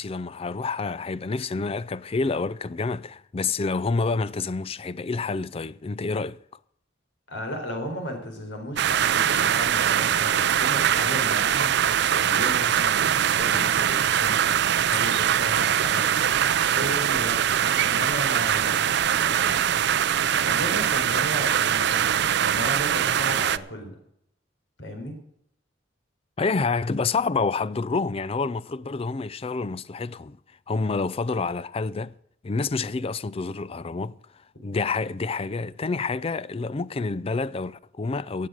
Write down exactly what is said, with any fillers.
لما هروح هيبقى نفسي ان انا اركب خيل او اركب جمل. بس لو هما بقى ما التزموش هيبقى ايه الحل؟ طيب انت ايه رأيك؟ آه لا، لو هم ما التزموش هيبقى طبعا الحكومة تحاول انها تعمل لهم مثلا آه، طريق إسفلت او كده في الوقت. انما اظن ان هي الموضوع ده هيبقى صعب على الكل، فاهمني؟ ايه هتبقى صعبة وهتضرهم. يعني هو المفروض برضه هم يشتغلوا لمصلحتهم. هم لو فضلوا على الحال ده الناس مش هتيجي اصلا تزور الاهرامات. دي ح- دي حاجة. تاني حاجة لا، ممكن البلد او الحكومة او